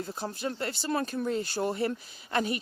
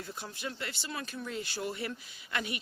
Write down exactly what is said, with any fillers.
overconfident, but if someone can reassure him and he